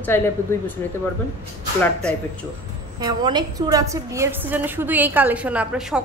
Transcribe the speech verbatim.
চাইলে আপনি দুই বছর নিতে পারবেন। ফ্ল্যাট টাইপের চুর, হ্যাঁ অনেক চুর আছে বিয়ের সিজনে। শুধু এই কালেকশন আপনার